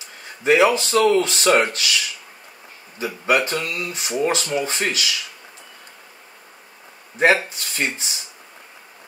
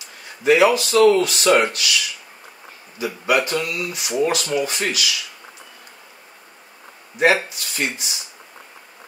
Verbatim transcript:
They also search the button for small fish. That feeds